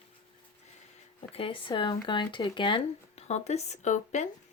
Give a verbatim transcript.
Okay, so I'm going to again hold this open